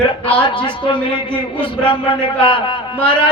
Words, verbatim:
फिर आज जिसको मिली थी उस ब्राह्मण ने कहा महाराज